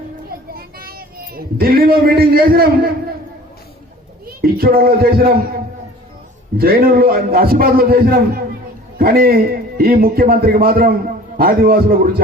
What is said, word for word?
ఢిల్లీలో మీటింగ్ చేసినాం, ఇచ్చోడలో చేసినాం, జైనూరులో ఆసిఫాబాద్ లో చేసినాం. కానీ ఈ ముఖ్యమంత్రికి మాత్రం ఆదివాసుల గురించి